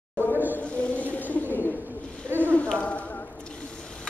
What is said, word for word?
Результат.